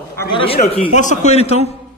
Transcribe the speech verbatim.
Agora só com ele então.